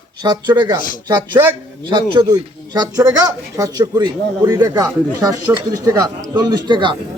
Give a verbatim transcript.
সাতশো টাকা, সাতশো এক, সাতশো দুই, সাতশো টাকা, সাতশো কুড়ি, কুড়ি টাকা, সাতশো ত্রিশ টাকা, চল্লিশ টাকা,